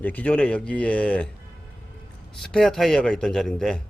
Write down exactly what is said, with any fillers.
기존에 여기에 스페어 타이어가 있던 자리인데